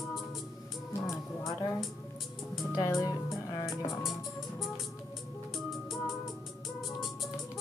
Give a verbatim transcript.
Like water to dilute, or do you want more?